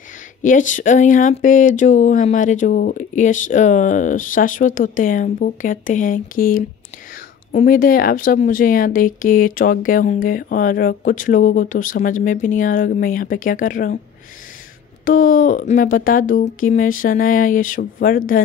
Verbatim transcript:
यश यहाँ पे जो हमारे जो यश शाश्वत होते हैं वो कहते हैं कि उम्मीद है आप सब मुझे यहाँ देख के चौंक गए होंगे और कुछ लोगों को तो समझ में भी नहीं आ रहा कि मैं यहाँ पे क्या कर रहा हूँ। तो मैं बता दूँ कि मैं शनाया यशवर्धन